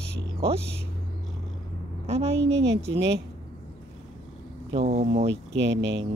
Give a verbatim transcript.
しごし。かわいいねにゃんちゅうね。今日もイケメン